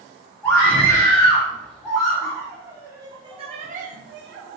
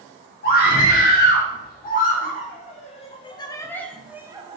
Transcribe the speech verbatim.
(no speech)